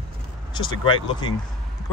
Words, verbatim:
Just a great looking